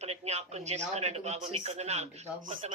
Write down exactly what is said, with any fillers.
జ్ఞాపకం చేసుకోనండి బాబు. నీకు వందనాలు.